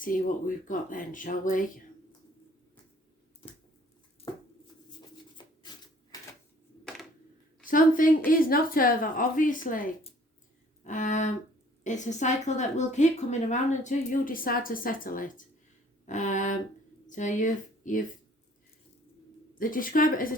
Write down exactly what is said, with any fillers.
See what we've got then, shall we? Something is not over, obviously. Um, it's a cycle that will keep coming around until you decide to settle it. Um, so you've, you've, they describe it as a